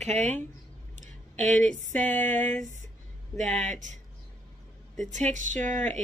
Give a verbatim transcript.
Okay, and it says that the texture